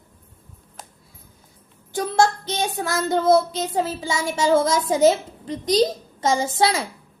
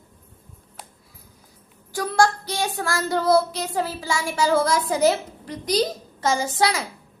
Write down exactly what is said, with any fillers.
चुंबक के समान ध्रुवों के समीप लाने पर होगा सदैव प्रतिकर्षण।